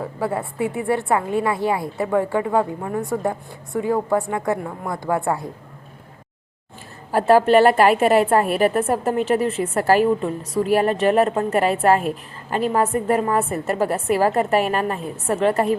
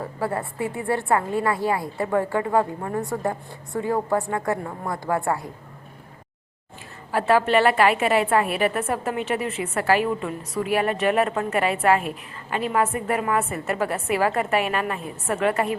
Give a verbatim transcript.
बघा, स्थिती जर चांगली नाही आहे तर बळकट व्हावी म्हणून सुद्धा सूर्य उपासना करणं महत्त्वाचं आहे. आता आपल्याला काय करायचं आहे, रथसप्तमीच्या दिवशी सकाळी उठून सूर्याला जल अर्पण करायचं आहे. आणि मासिक धर्म असेल तर बघा सेवा करता येणार नाही, सगळं काही